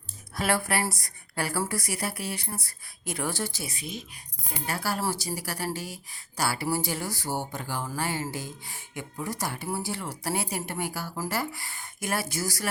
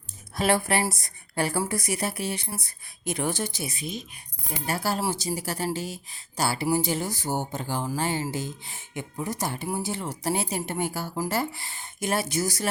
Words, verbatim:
Hello friends, welcome to Sita creations. ఈరోజు వచ్చేసి ఎండాకాలం వచ్చింది కదండి. తాటి ముంజలు సూపర్గా ఉన్నాయండి. ఎప్పుడు తాటి ముంజలు ఉత్తనే తింటమే కాకుండా ఇలా జ్యూస్లా